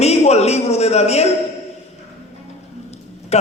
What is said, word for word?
Conmigo al libro de Daniel,